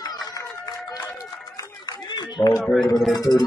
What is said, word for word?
Ball traded with number thirty.